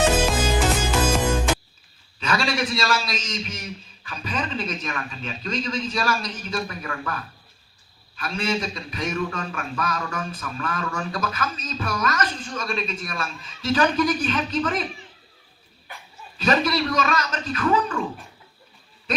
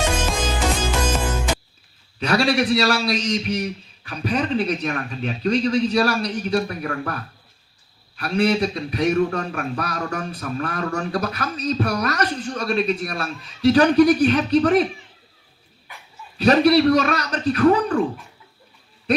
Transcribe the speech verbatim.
Hagan ke jalan ngai ipi compare kan ke jalan kan dia kiwi kiwi jalan ngai ikidon pengirang ba hangne tekan thairu don rang ba rodon samla rodon ke bakham i phala susu agar ke jalan kidon kini ki hap ki barit kidon kini biwara ber ki khunru